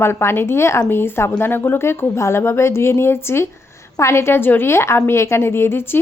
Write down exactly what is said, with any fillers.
পানি দিয়ে আমি সাবুদানাগুলোকে খুব ভালোভাবে ধুয়ে নিয়েছি। পানিটা ঝরিয়ে আমি এখানে দিয়ে দিচ্ছি